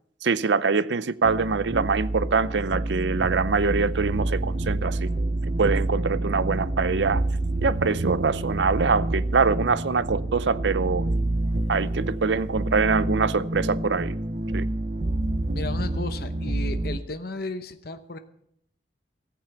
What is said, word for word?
Sí, sí, la calle principal de Madrid, la más importante, en la que la gran mayoría del turismo se concentra, sí. Y puedes encontrarte unas buenas paellas y a precios razonables, aunque claro, es una zona costosa, pero ahí que te puedes encontrar en alguna sorpresa por ahí, sí. Mira, una cosa, y el tema de visitar, por ejemplo,